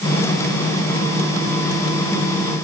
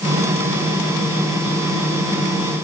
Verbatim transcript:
(no speech)